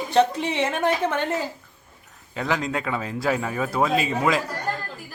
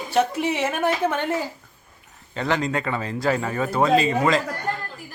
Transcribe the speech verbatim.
ಚಕ್ಲಿ ಏನೇನೋ ಐತೆ ಮನೇಲಿ ಎಲ್ಲ ನಿಂದೆ ಕಣವ. ಎಂಜಾಯ್. ನಾವು ಇವತ್ತು ಓನ್ಲಿ ಮೂಳೆ